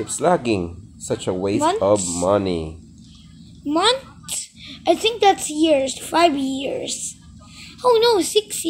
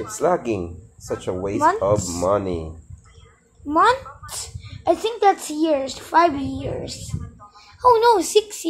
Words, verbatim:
Slugging. Such a waste Months? of money. Months? I think that's years. Five years. Oh no, six years.